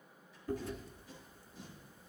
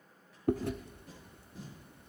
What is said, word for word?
(no speech)